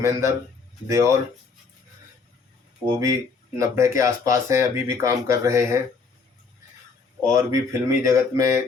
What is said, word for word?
धर्मेंद्र देओल, वो भी नब्बे के आसपास हैं, अभी भी काम कर रहे हैं। और भी फिल्मी जगत में